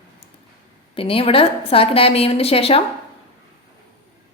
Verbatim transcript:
പിന്നെ ഇവിടെ സാക്കിനായ മീമിന് ശേഷം